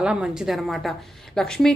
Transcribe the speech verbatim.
చాలా మంచిదన్నమాట. లక్ష్మీ